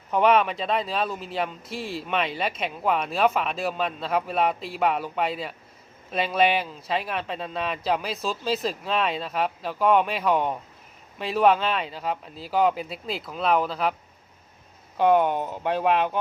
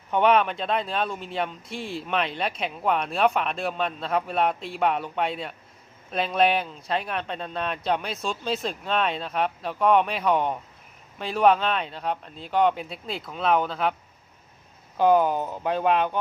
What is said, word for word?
เพราะว่ามันจะได้เนื้ออลูมิเนียมที่ใหม่และแข็งกว่าเนื้อฝาเดิมมันนะครับเวลาตีบ่าลงไปเนี่ยแรงๆใช้งานไปนานๆจะไม่ซุดไม่สึกง่ายนะครับแล้วก็ไม่ห่อไม่รั่วง่ายนะครับอันนี้ก็เป็นเทคนิคของเรานะครับก็ใบวาล์วก็